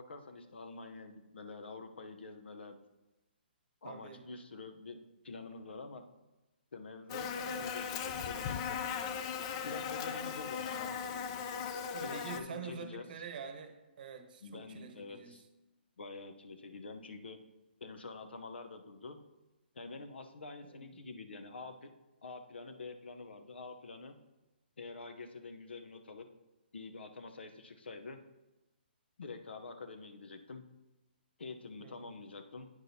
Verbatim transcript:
bakarsan işte Almanya'ya gitmeler, Avrupa'yı gezmeler, amaç bir sürü bir planımız var ama işte mevzu. Sen özellikle yani evet çok ben, çile çekeceğiz. Evet, bayağı çile çekeceğim çünkü benim şu an atamalar da durdu. Yani benim aslında aynı seninki gibiydi yani A, A planı, B planı vardı. A planı eğer A G S'den güzel bir not alıp iyi bir atama sayısı çıksaydı direkt abi akademiye gidecektim. Eğitimimi tamamlayacaktım.